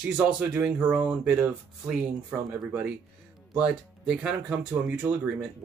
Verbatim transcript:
She's also doing her own bit of fleeing from everybody, but they kind of come to a mutual agreement